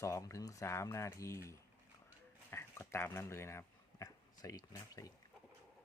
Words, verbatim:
สองถึงสามนาทีอ่ะก็ตามนั้นเลยนะครับอ่ะใส่อีกนะครับใส่อีก